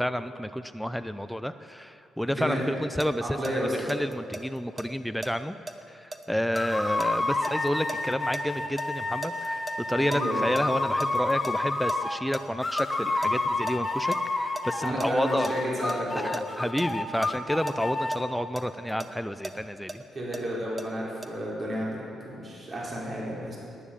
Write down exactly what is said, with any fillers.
فعلا ممكن ما يكونش مؤهل للموضوع ده، وده فعلا ممكن يكون سبب اساسي اللي بيخلي المنتجين والمخرجين بيبعدوا عنه. آه بس عايز اقول لك الكلام معاك جامد جدا يا محمد بطريقه لا تتخيلها، وانا بحب رايك وبحب استشيرك واناقشك في الحاجات اللي زي دي وانكشك، بس متعوضه حبيبي، فعشان كده متعوضه ان شاء الله نقعد مره ثانيه قعده حلوه زي ثانيه زي دي كده كده. لو انا عارف الدنيا مش احسن حاجه